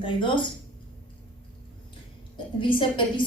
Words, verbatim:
treinta y dos. Dice,